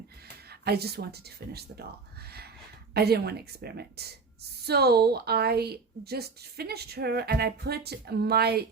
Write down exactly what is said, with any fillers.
I just wanted to finish the doll. I didn't want to experiment. So I just finished her, and I put my